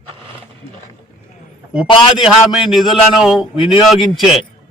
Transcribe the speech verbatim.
ఉపాధి హామీ నిధులను వినియోగించే